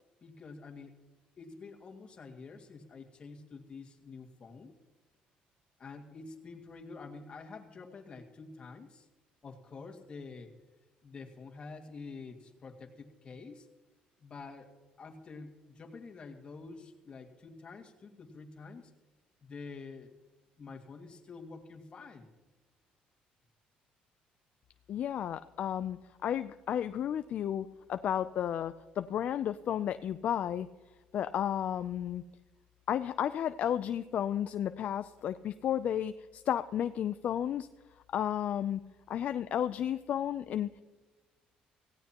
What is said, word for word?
because I mean, it's been almost a year since I changed to this new phone, and it's been pretty good. I mean, I have dropped it like two times. Of course, the the phone has its protective case, but after dropping it like those like two times, two to three times, the my phone is still working fine. Yeah, um, I I agree with you about the the brand of phone that you buy, but um, I've I've had L G phones in the past, like before they stopped making phones. Um, I had an L G phone, and